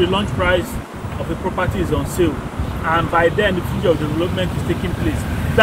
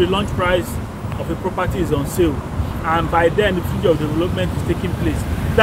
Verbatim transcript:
The launch price of a property is on sale, and by then the future of development is taking place.